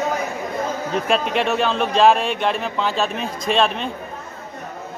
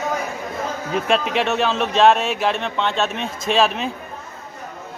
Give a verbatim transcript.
जिसका टिकट हो गया उन लोग जा रहे हैं गाड़ी में, पांच आदमी छह आदमी।